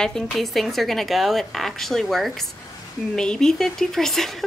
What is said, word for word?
I think these things are gonna go. It actually works maybe fifty percent of